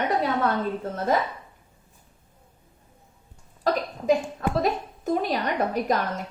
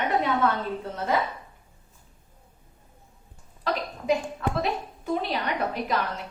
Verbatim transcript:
ഞാൻ വാങ്ങിയിരിക്കുന്നത്. ഓക്കെ, അതെ അപ്പൊ അതെ തുണിയാണ് കേട്ടോ ഈ കാണുന്നത്.